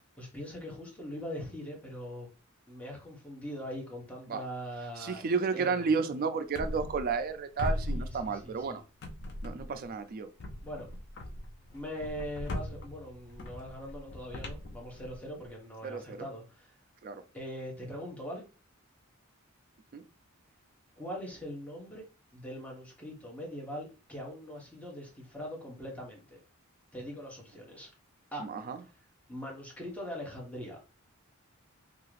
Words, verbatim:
Pues piensa que justo lo iba a decir, ¿eh? Pero me has confundido ahí con tanta... Va. Sí, es que yo creo que eran liosos, ¿no? Porque eran todos con la R, tal, sí, no está mal, sí, pero sí. bueno, no, no pasa nada, tío. Bueno, me vas, bueno, me vas ganando, no, todavía no, vamos cero cero porque no he acertado. Claro. Eh, te pregunto, ¿vale? ¿Mm? ¿Cuál es el nombre del manuscrito medieval que aún no ha sido descifrado completamente? Te digo las opciones. Ah, ajá. Manuscrito de Alejandría,